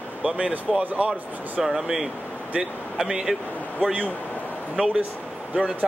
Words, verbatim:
But I mean, as far as the artist was concerned, I mean, did I mean, it, were you noticed during the time